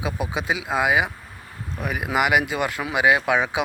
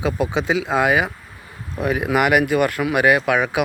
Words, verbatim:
പൊക്കത്തിൽ ആയ ഒരു നാലഞ്ച് വർഷം വരെ പഴക്കം